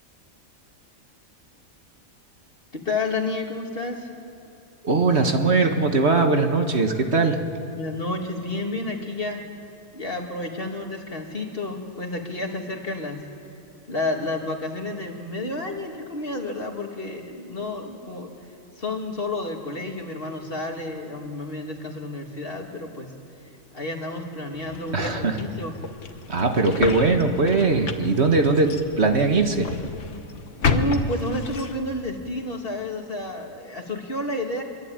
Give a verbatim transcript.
¿Qué tal, Daniel? ¿Cómo estás? Hola Samuel, ¿cómo te va? Buenas noches, ¿qué tal? Buenas noches, bien, bien, aquí ya, ya aprovechando un descansito, pues aquí ya se acercan las, la- las vacaciones de medio año, entre comillas, ¿verdad? Porque no, como son solo del colegio, mi hermano sale, a mí me dan descanso en la universidad, pero pues ahí andamos planeando un viajecito. Ah, pero qué bueno, pues. ¿Y dónde, dónde planean irse? Uh, pues ahora estamos viendo el destino, ¿sabes? O sea, surgió la idea.